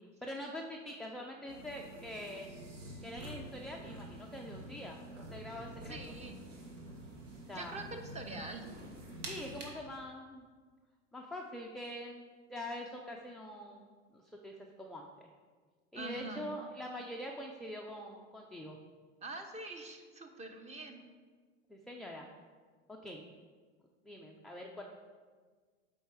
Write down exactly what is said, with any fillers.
Pero no especifica, solamente dice que, que era el historial, y imagino que es de un día, no se graba en secreto. Sí. O sea, yo creo que el historial. Sí, es como que más, más fácil, que ya eso casi no, no se utiliza así como antes. Y Ajá. de hecho, la mayoría coincidió con, contigo. Ah, sí, súper bien. Sí, señora. Ok, dime, a ver cuál.